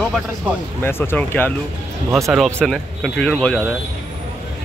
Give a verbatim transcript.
दो butter scotch. मैं सोच रहा हूँ क्या लूँ, बहुत सारे ऑप्शन है, कन्फ्यूजन बहुत ज़्यादा है।